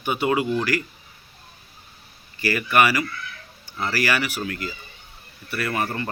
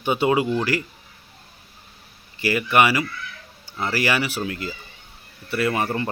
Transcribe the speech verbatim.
അർത്ഥത്തോടു കൂടി കേൾക്കാനും അറിയാനും ശ്രമിക്കുക. ഇത്രയോ മാത്രം